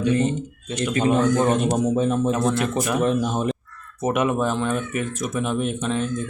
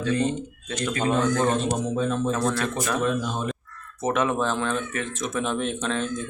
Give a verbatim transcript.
দেখুন পেজটা ভালো নম্বর অথবা মোবাইল নম্বর এমন চেক করতে পারেন, না হলে পোর্টাল বা এমন একটা পেজ ওপেন হবে। এখানে